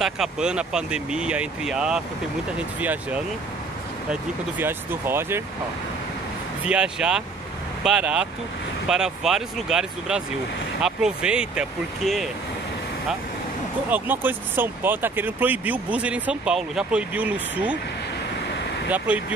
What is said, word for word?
tá acabando a pandemia, entre aspas, tem muita gente viajando. É a dica do Viagens do Roger, ó. Viajar barato para vários lugares do Brasil. Aproveita porque a, alguma coisa de São Paulo tá querendo proibir o buzzer em São Paulo. Já proibiu no Sul, já proibiu